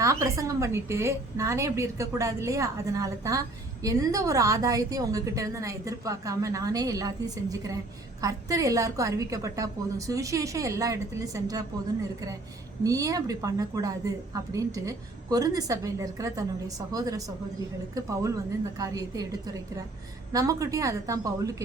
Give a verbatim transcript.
நான் பிரசங்கம் பண்ணிட்டு நானே இப்படி இருக்கக்கூடாது இல்லையா? அதனால தான் எந்த ஒரு ஆதாயத்தையும் உங்ககிட்ட இருந்து நான் எதிர்பார்க்காம நானே எல்லாத்தையும் செஞ்சுக்கிறேன். கர்த்தர் எல்லாருக்கும் அறிவிக்கப்பட்டா போதும், சுவிசேஷம் எல்லா இடத்துலையும் சென்றா போதும்னு இருக்கிறேன். நீயே அப்படி பண்ணக்கூடாது அப்படின்ட்டு கொரிந்து சபையில் இருக்கிற தன்னுடைய சகோதர சகோதரிகளுக்கு பவுல் வந்து இந்த காரியத்தை எடுத்துரைக்கிறார். நமக்கிட்டையும் அதை தான் பவுலுக்கு